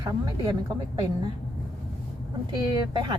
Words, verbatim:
คำไม่เรียนมันก็ไม่เป็นนะบางทีไปหัด